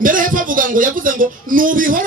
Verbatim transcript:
mbere hepfo avuga ngo yavuze ngo nubihora